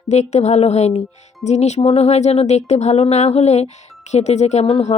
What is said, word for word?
দেখতে ভালো হয়নি। জিনিস মনে হয় যেন দেখতে ভালো না হলে খেতে যে কেমন